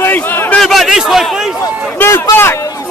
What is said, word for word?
Please, move back this way, please. Move back.